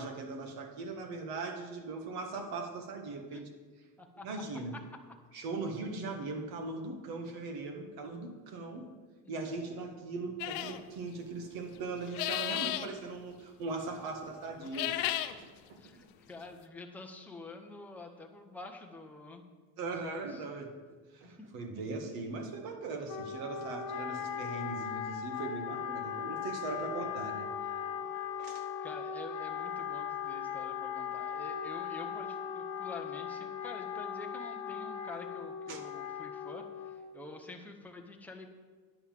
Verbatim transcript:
jaqueta da Shakira, na verdade, tipo, foi uma safada da Sardinha, porque a gente, imagina, show no Rio de Janeiro, calor do cão em fevereiro, calor do cão, e a gente naquilo, aquele quente, aquilo esquentando, a gente tava realmente parecendo um, um açafácio da Sardinha. Cara, devia estar suando até por baixo do... Uhum, foi bem assim, mas foi bacana, assim, tirando, essa, tirando esses perrenguezinhos assim, foi bem bacana. Não tem história pra contar, né? Cara, é, é muito bom ter história pra contar. Eu, eu particularmente, sempre, cara, pra dizer que eu não tenho um cara que eu, que eu fui fã, eu sempre fui fã de Charlie